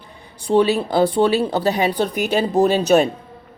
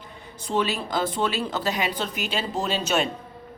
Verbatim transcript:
swelling, uh, swelling of the hands or feet, and bone and joint.